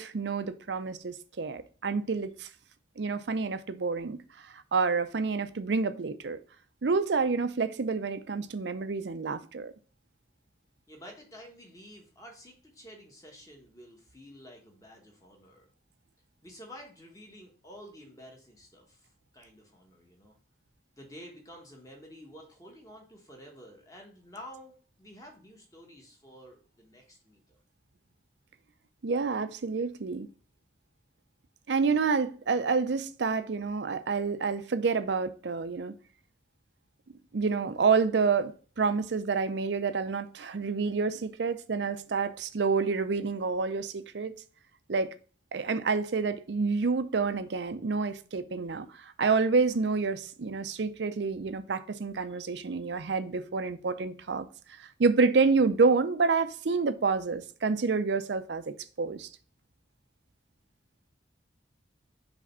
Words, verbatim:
know the promised is scared until it's, you know, funny enough to boring or funny enough to bring up later. Rules are, you know, flexible when it comes to memories and laughter. Yeah, by the time we leave, our secret sharing session will feel like a badge of honor. We survived revealing all the embarrassing stuff, kind of honor, you know. The day becomes a memory worth holding on to forever, and now we have new stories for the next meetup. Yeah, absolutely. And you know, I'll I'll, I'll just start. You know, I- I'll I'll forget about uh, you know you know all the promises that I made you that I'll not reveal your secrets. Then I'll start slowly revealing all your secrets. Like I, I'm- I'll say that you turn again, no escaping now. I always know you're s- you know secretly you know practicing conversation in your head before important talks. You pretend you don't, but I have seen the pauses. Consider yourself as exposed.